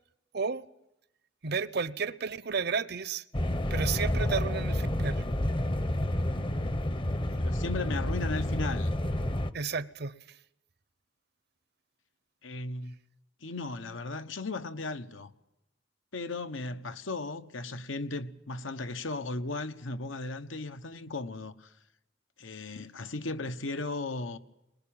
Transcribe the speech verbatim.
O ver cualquier película gratis, pero siempre te arruinan el final. Pero siempre me arruinan el final. Exacto. Eh, y no, la verdad, yo soy bastante alto. Pero me pasó que haya gente más alta que yo o igual que se me ponga adelante y es bastante incómodo. Eh, así que prefiero